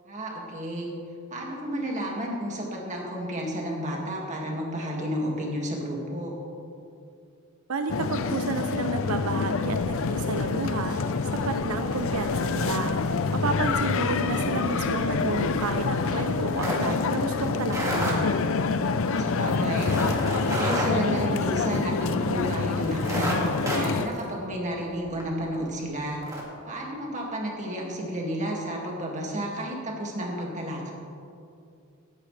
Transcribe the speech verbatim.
Ah, okay. Paano ko malalaman kung sapat na ang kumpiyansa ng bata para magbahagi ng opinyon sa grupo? Bali kapag kusa na silang nagbabahagi at nakikisalamúha, sapat na ang kumpiyansa nila. Mapapansin mo rin na sila mismo nagmumungkahi ng kwento o akala na gustong talakayin. Ay, kaya sila nag-iisa na nakikihalahuna. Lalo na kapag may narinig o napanood sila. Paano mapapanatili ang sigla nila sa pagbabasa kahit tapos na ang pagtalakay?